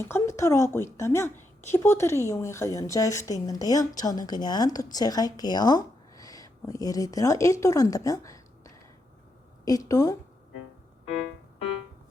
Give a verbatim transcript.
컴퓨터로 하고 있다면 키보드를 이용해서 연주할 수도 있는데요. 저는 그냥 터치를 할게요. 뭐 예를 들어 일 도로 한다면 일 도,